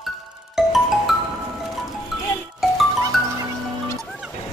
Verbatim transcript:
(no speech)